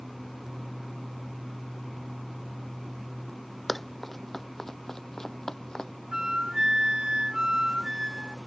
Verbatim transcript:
(no speech)